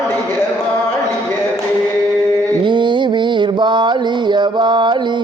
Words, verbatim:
வாழிய வாழியவே. ஈவீர் வாழிய வாழி